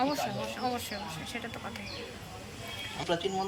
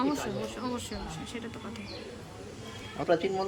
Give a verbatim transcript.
অবশ্যই অবশ্যই অবশ্যই সেটা তো কথা।